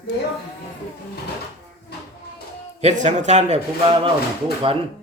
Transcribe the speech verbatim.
เฮ็ดสังฆทานได้ครูบาเว้าน่ะผู้ขวัญ